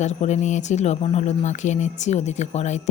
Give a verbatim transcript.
তার করে নিয়েছি, লবণ হলুদ মাখিয়ে নিচ্ছি। ওদিকে কড়াইতে